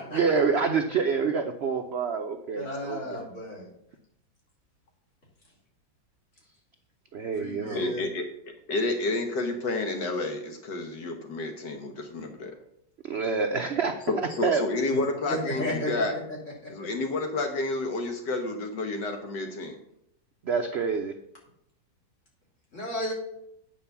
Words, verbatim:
Yeah, I just checked. Yeah, we got the four or five. Okay. Ah, okay. Hey, yo. It, it, it, it, it ain't because you're playing in L A. It's because you're a premier team. Just remember that. Yeah. so, so, so any one o'clock game you got, so any one o'clock game on your schedule, just know you're not a premier team. That's crazy. No,